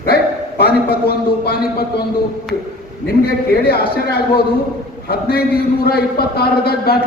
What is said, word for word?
Right. Panipat ಒಂದು, ಪಾನಿಪತ್ ಒಂದು. ನಿಮ್ಗೆ ಕೇಳಿ ಆಶ್ಚರ್ಯ ಆಗ್ಬೋದು, ಹದಿನೈದು ನೂರ ಇಪ್ಪತ್ತಾರದಾಗ